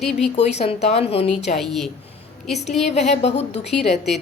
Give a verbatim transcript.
भी कोई संतान होनी चाहिए, इसलिए वह बहुत दुखी रहते थे।